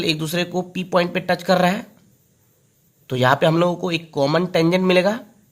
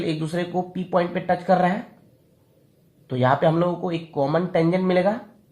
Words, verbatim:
एक दूसरे को पी पॉइंट पे टच कर रहा है, तो यहाँ पे हम लोगों को एक कॉमन टेंजेंट मिलेगा